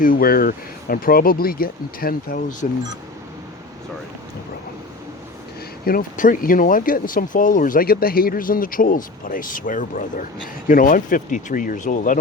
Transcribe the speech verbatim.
to where I'm probably getting ten thousand. Sorry. No problem. You know, pretty, you know, I'm getting some followers. I get the haters and the trolls, but I swear, brother, you know, I'm fifty-three years old. I don't